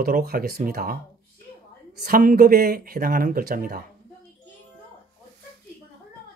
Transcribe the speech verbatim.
보도록 하겠습니다. 삼 급에 해당하는 글자입니다.